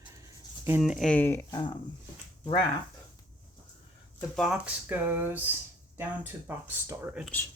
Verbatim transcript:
in a um, wrap. The box goes down to box storage.